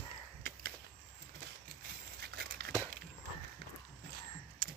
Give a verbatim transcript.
(no speech)